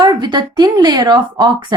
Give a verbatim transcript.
with a thin layer of oxide.